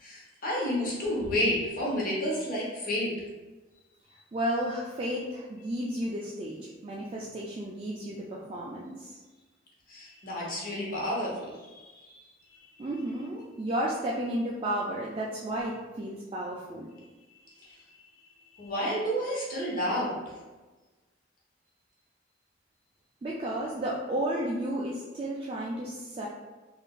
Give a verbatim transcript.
I used to wait for miracles like fate. Well, faith gives you the stage, manifestation gives you the performance. That's really powerful. Mm-hmm. You're stepping into power. That's why it feels powerful. Why do I still doubt? Because the old you is still trying to separate